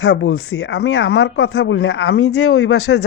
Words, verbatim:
কথা বলছি, আমি আমার কথা বলিনি। আমি যে ওই বাসায়